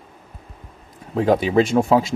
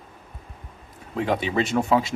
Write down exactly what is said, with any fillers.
We got the original function